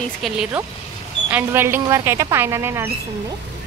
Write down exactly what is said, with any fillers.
తీసుకెళ్ళిర్రు. And welding work అయితే పైననే నడుస్తుంది.